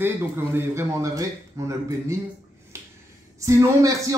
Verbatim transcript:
Donc on est vraiment navré, on a loupé une ligne. Sinon, merci.